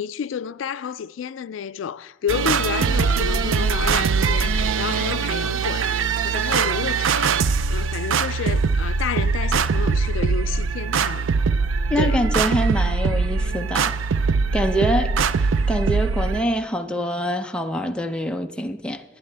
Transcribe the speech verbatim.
一去就能待好几天的那种，比如动物园有可能就能玩两天，然后还有海洋馆，或者还有游乐场，嗯、呃，反正就是呃大人带小朋友去的游戏天堂。那感觉还蛮有意思的，感觉感觉国内好多好玩的旅游景点。